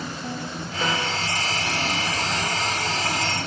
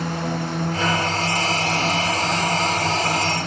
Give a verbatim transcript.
(no speech)